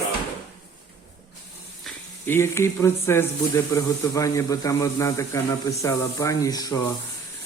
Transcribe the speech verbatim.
І який процес буде приготування, бо там одна така написала пані, що